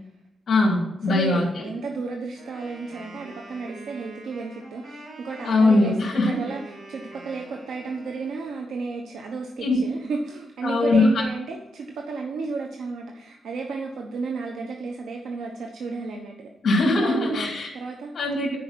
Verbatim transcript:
ఆ! So, bio నువ్వు ఆకే. ఎంత దూరదృష్టితో ఆలోచించావంటే అటు పక్కన నడిస్తే హెల్త్‌కి బెనిఫిట్. ఇంకోటి అబ్బాయిలు అవును. చేస్తే దానివల్ల చుట్టుపక్కల ఏ కొత్త ఐటెమ్స్ దొరికినా తినేయొచ్చు. అదో తిన్ స్కెచ్. అండ్ ఇంకోటి అవును. ఏంటి అ అంటే చుట్టుపక్కల అన్నీ చూడొచ్చనమాట. అదే పనిగా పొద్దున్నే నాలుగు గంటలకు లేసి అదే పనిగా వచ్చారు చూడాలి అన్నట్టుగా. బావుంది. బావుంది. తర్వాత? అందుకు